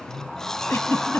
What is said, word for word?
(no speech)